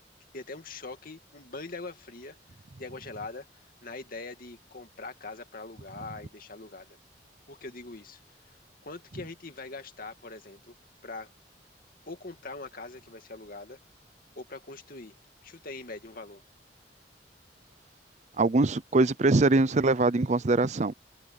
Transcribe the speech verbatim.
Dei até um choque, um banho de água fria, de água gelada, na ideia de comprar casa para alugar e deixar alugada. Por que eu digo isso? Quanto que a gente vai gastar, por exemplo, para ou comprar uma casa que vai ser alugada, ou para construir? Chuta aí em média um valor. Algumas coisas precisariam ser levadas em consideração.